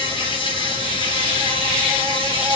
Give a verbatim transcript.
(no speech)